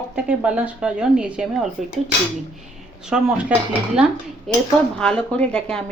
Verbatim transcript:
সবটাকে ব্যালেন্স করার জন্য নিয়েছি আমি অল্প একটু চিনি। সব মশলা দিয়ে দিলাম। এরপর ভালো করে এটাকে আমি